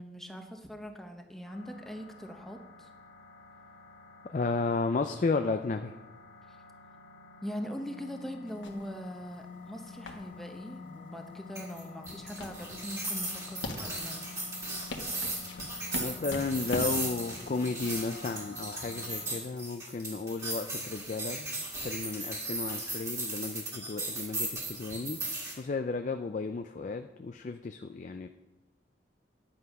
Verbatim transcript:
مش عارفة اتفرج على ايه، عندك اي اقتراحات؟ آه مصري ولا أجنبي؟ يعني قولي كده. طيب لو آه، مصري هيبقى ايه، وبعد كده لو ما فيش حاجة عجبتني ممكن نفكر في الأجنبي. مثلا لو كوميدي مثلا أو حاجة زي كده ممكن نقول وقفة رجالة، فيلم من ألفين وعشرين لماجد كدو- لماجد الكدواني وسيد رجب وبيومي فؤاد وشريف دسوقي يعني.